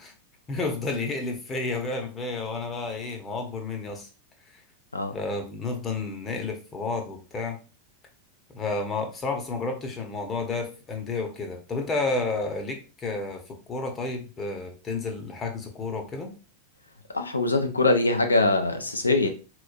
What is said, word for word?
يفضل يقلب فيا ويعمل فيا، وانا بقى ايه، ما هو اكبر مني اصلا. اه. فبنفضل نقلب في بعض وبتاع. فما بصراحة بس ما جربتش الموضوع ده في أندية وكده. طب أنت ليك في الكورة؟ طيب بتنزل حجز كورة وكده؟ حجوزات الكرة دي حاجة أساسية.